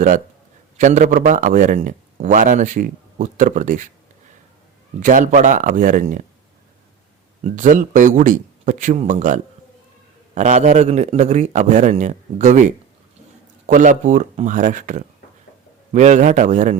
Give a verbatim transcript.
गुजरात, चंद्रप्रभा अभयारण्य वाराणसी उत्तर प्रदेश, जालपाड़ा अभयारण्य जलपैगुड़ी पश्चिम बंगाल, राधानगरी अभयारण्य गवे कोल्हापूर महाराष्ट्र, मेळघाट अभयारण्य